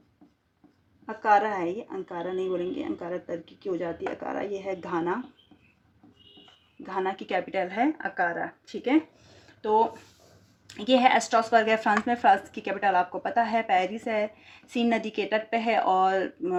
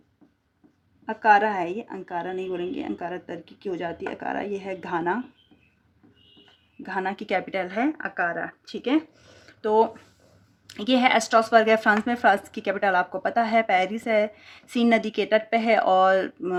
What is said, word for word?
अकारा है, ये अंकारा नहीं बोलेंगे, अंकारा तरकी की हो जाती है अकारा। ये है घाना, घाना की कैपिटल है अकारा, ठीक है। तो ये है स्ट्रासबर्ग है फ्रांस में, फ्रांस की कैपिटल आपको पता है पेरिस है, सीन नदी के तट पे है और